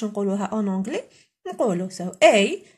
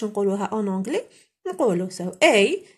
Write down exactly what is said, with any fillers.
نقولوها en anglais نقولو so A